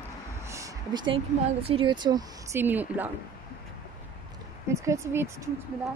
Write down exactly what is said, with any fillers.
Aber ich denke mal, das Video wird so zehn Minuten lang. Wenn es kürzer wird, tut es mir leid.